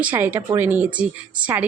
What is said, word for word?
শাড়িটা পরে নিয়েছি। শাড়ি